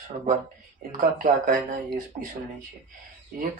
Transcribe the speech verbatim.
श्रवण, इनका क्या कहना है ये भी सुन लीजिए। एक